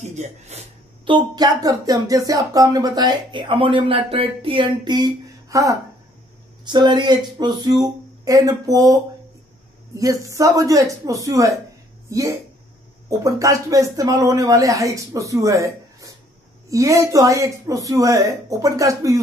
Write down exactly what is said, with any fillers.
चीज है। तो क्या करते हैं हम, जैसे आपका हमने बताया ammonium nitrate, T N T, हाँ, स्लरी एक्सप्लोसिव, एनपो, ये सब जो एक्सप्लोसिव है ये ओपन कास्ट में इस्तेमाल होने वाले हाई एक्सप्लोसिव है। ये जो हाई एक्सप्लोसिव है ओपन कास्ट में